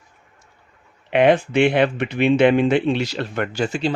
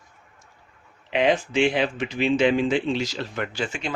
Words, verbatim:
S they have between them in the English alphabet. जैसे कि